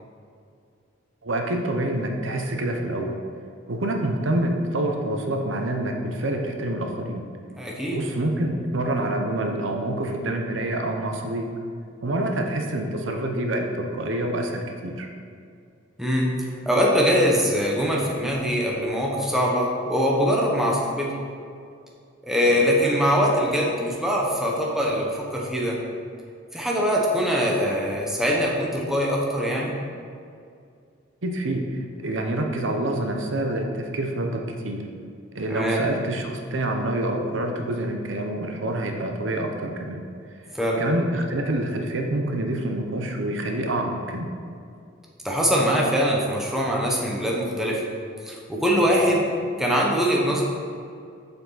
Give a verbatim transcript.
هو أكيد طبيعي إنك تحس كده في الأول، وكونك مهتم تطور تواصلك معناه إنك بالفعل بتحترم الآخرين. أكيد. بص ممكن تتمرن على جمل أو مواقف قدام المراية أو مع صديق، ومع الوقت هتحس إن التصرفات دي بقت تلقائية وأسهل كتير. إمم. أوقات باجهّز جُمل في دماغي قبل مواقف صعبة وباجرّب مع صاحبتي، آآ لكن مع وقت الجد مش باعرف أطبّق اللي بافكّر فيه ده. في حاجة بقى تكون آآ تساعدني أكون تلقائي أكتر يعني؟ أكيد في، يعني ركز على اللحظة نفسها بدل التفكير في ردك كتير. لو تمام. سألت الشخص التاني عن رأيه أو قررت جزء من كلامه الحوار هيبقى طبيعي أكتر كمان. فعلًا. كمان اختلاف الخلفيات ممكن يضيف للنقاش ويخليه أعمق كمان. ده حصل معايا فعلًا في مشروع مع ناس من بلاد مختلفة، وكل واحد كان عنده وجهة نظر.